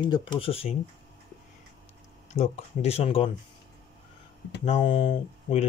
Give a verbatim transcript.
in the processing. Look, this one gone. Now we'll